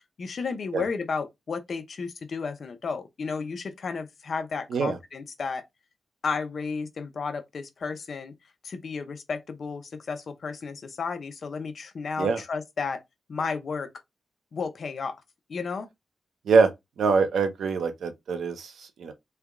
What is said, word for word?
You shouldn't be Yeah. worried about what they choose to do as an adult, you know, you should kind of have that Yeah. confidence that I raised and brought up this person to be a respectable, successful person in society, so let me tr now Yeah. trust that my work will pay off, you know? Yeah. No, I I agree, like, that that is, you know